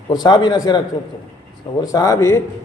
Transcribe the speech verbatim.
ஒரு சஹாபி என்ன செய்கிறார்? ஒரு சஹாபி